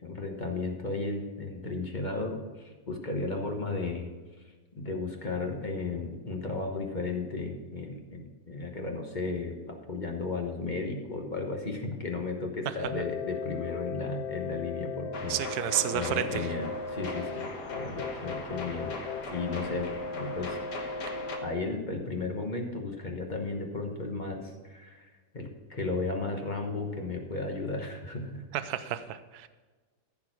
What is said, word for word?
enfrentamiento ahí en, entrincherado, buscaría la forma de, de buscar eh, un trabajo diferente en, en, en la guerra, no sé, apoyando a los médicos o algo así, que no me toque estar de, de primero en la, en la línea. Porque sí, que no estés de frente. Sí, sí, sí. Y no sé, pues ahí el, el primer momento buscaría también de pronto el más, el que lo vea más Rambo, que me pueda ayudar.